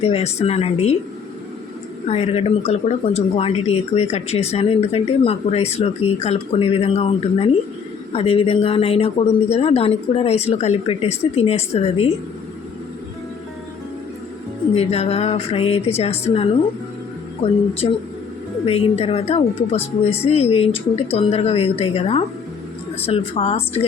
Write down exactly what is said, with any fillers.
వేస్తున్నానండి. ఆ ఎర్రగడ్డ ముక్కలు కూడా కొంచెం క్వాంటిటీ ఎక్కువే కట్ చేశాను, ఎందుకంటే మాకు రైస్లోకి కలుపుకునే విధంగా ఉంటుందని. అదేవిధంగా నైనా కూడా ఉంది కదా, దానికి కూడా రైస్లో కలిపి పెట్టేస్తే తినేస్తుంది అది. ఇలాగా ఫ్రై అయితే చేస్తున్నాను. కొంచెం వేగిన తర్వాత ఉప్పు పసుపు వేసి వేయించుకుంటే తొందరగా వేగుతాయి కదా. అసలు ఫాస్ట్గా